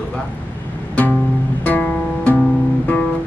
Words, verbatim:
吧。